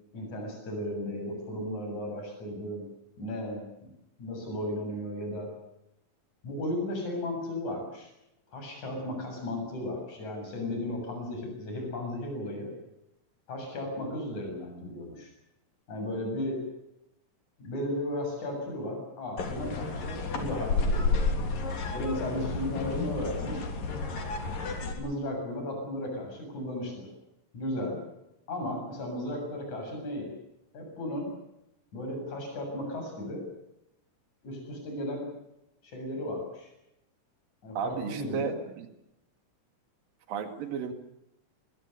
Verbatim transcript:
İnternet sitelerinde ya da forumlarda araştırdığım ne, nasıl oynanıyor ya da bu oyunda şey mantığı varmış. Taş, kağıt, makas mantığı varmış. Yani senin dediğin o panzehir, zehir panzehir olayı taş, kağıt, makas üzerinden gidiyormuş. Yani böyle bir belirli bir asker türü var. Aa, bu da var. Böyle mesela bir sürülerden öğrenmiş. Mızraklarına, tatlılara karşı kullanışlı. Güzel. Ama mesela mızraklara karşı değil. Hep bunun böyle taş, kağıt, makas gibi üst üste gelen şeyleri varmış. Yani abi işte bir farklı bir